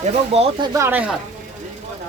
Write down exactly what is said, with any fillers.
এবং বড় থাকবে আড়াই হাত।